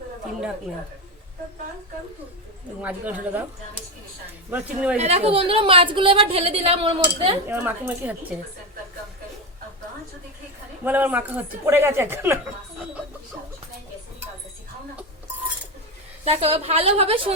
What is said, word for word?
তিন ডাক না মাছগুলো ঢেলে দাও। এবার চিংড়ি মাছ দেখো বন্ধুরা, মাছগুলো এবার ঢেলে দিলাম ওর মধ্যে। এবার মাখি মাখি হচ্ছে, বলে এবার মাখা হচ্ছে, পড়ে গেছে একখানা। দেখো ভালোভাবে